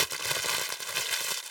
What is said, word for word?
(no speech)